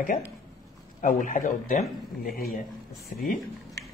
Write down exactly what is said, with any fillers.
حاجه اول حاجه قدام اللي هي السرير